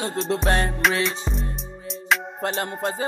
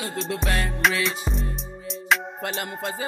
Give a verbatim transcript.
Tudo bem, Rich. Falamos fazer